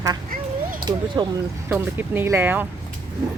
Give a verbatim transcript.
ค่ะคุณผู้ชมชมไปคลิปนี้แล้ว